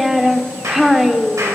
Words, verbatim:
Out of time.